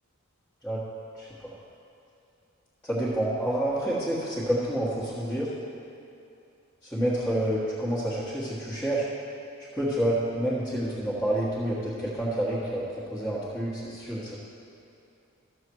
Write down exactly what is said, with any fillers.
Tu vois, je sais pas. Ça dépend. Alors, après, tu sais, c'est comme tout, il faut s'ouvrir, se mettre, euh, tu commences à chercher, si tu cherches, tu peux, tu vois, même, tu sais, le truc d'en parler et tout, il y a peut-être quelqu'un qui arrive, qui va te proposer un truc, c'est sûr et certain.